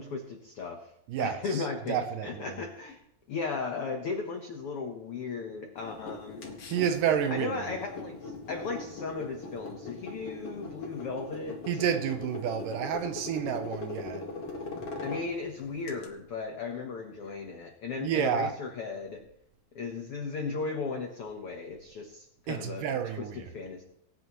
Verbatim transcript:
twisted stuff. Yes, definitely. Yeah, uh, David Lynch is a little weird. Um, he is very weird. I know I, I have liked, I've liked some of his films. Did he do Blue Velvet? He did do Blue Velvet. I haven't seen that one yet. I mean, it's weird, but I remember enjoying it. And then yeah. Eraserhead is is enjoyable in its own way. It's just kind it's of a very twisted weird. fantasy.